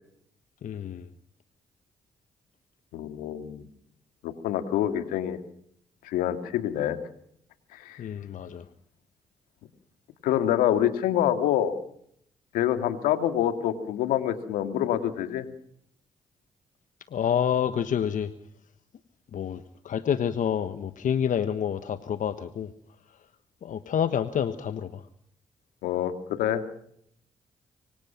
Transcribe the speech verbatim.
음. 음, 그렇구나. 그거 굉장히 중요한 팁이네. 음, 맞아. 그럼 내가 우리 친구하고 계획을 한번 짜보고 또 궁금한 거 있으면 물어봐도 되지? 아, 그지, 그지. 뭐, 갈 때 돼서 뭐 비행기나 이런 거 다 물어봐도 되고, 어, 편하게 아무 때나 다 물어봐. 어, 그래.